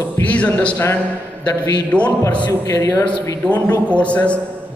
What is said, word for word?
So please understand that we don't pursue careers, we don't do courses